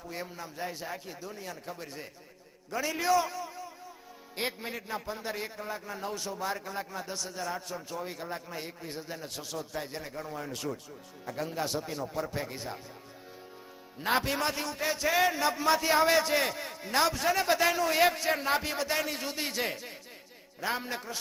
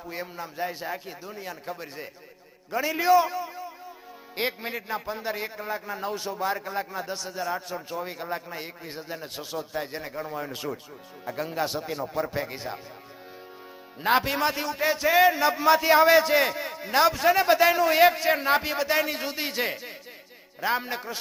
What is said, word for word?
બાપુ એમ નામ જાય છે આખી દુનિયાને ખબર છે ગણી લ્યો એક મિનિટના પંદર એક કલાકના નવસો બાર કલાકના દસ હજાર આઠસો ચોવીસ કલાકના એકવીસ હજાર ને છસો થાય જેને ગણવાનું શું આ ગંગા સતીનો પરફેક્ટ હિસાબ નાભીમાંથી ઉઠે છે નભમાંથી આવે છે નભ છે ને બધાયનું એક છે નાભી બધાયની જુદી છે રામ ને કૃષ્ણ